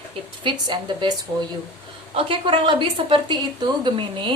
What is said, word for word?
it fits and the best for you. Oke, kurang lebih seperti itu Gemini.